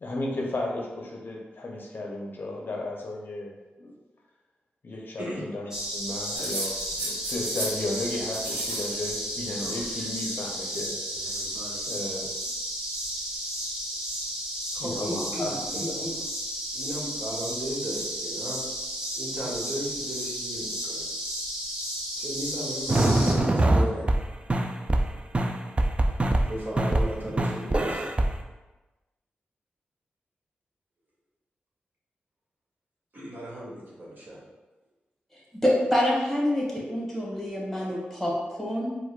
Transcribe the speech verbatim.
همین که فرداش پا شده تمیز کرده اونجا در ازای یک شب شدن من یا در دیالوگی هستش که در بیننده فیلم میفهمه که خب اینم برانده داره که نه این تنها جایی که دلش گیر میکنه چون میفهمه برای همینه که اون جمله منو پاک کن